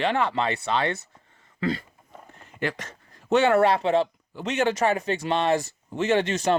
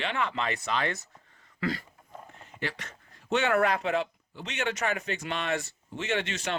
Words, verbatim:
You're not my size. If we're gonna wrap it up, we gotta try to fix Maz. We gotta do something.